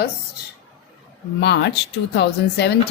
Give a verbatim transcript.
first March two thousand seventeen.